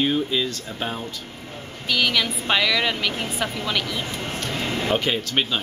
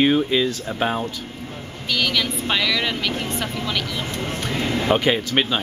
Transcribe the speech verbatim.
is about being inspired and making stuff you want to eat. Okay, it's midnight.